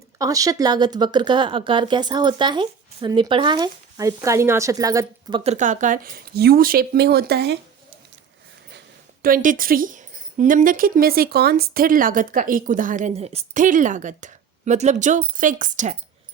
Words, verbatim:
औसत लागत वक्र का आकार कैसा होता है, हमने पढ़ा है। अल्पकालीन औसत लागत वक्र का आकार यू शेप में होता है। ट्वेंटी थ्री, निम्नलिखित में से कौन स्थिर लागत का एक उदाहरण है। स्थिर लागत मतलब जो फिक्स्ड है,